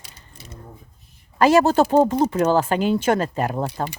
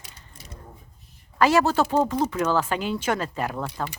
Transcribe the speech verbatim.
А я б то пооблуплювала, Саня, нічого не терла там.